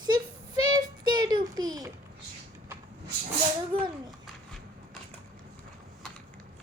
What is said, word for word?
fifty rupees.